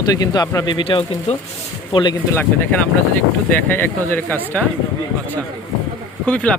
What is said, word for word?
তো কিন্তু আপনার বেবিটাও কিন্তু পড়লে কিন্তু লাগবে। দেখেন আমরা যদি একটু দেখাই এক নজরের কাজটা, আচ্ছা খুবই